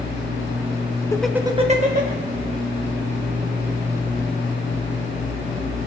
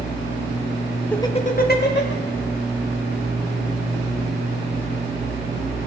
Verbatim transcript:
(no speech)